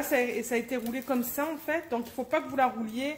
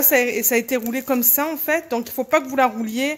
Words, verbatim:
Ça, ça a été roulé comme ça en fait, donc il ne faut pas que vous la rouliez